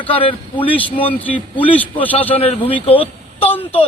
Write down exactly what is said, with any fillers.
সরকারের পুলিশ মন্ত্রী পুলিশ প্রশাসনের ভূমিকা অত্যন্ত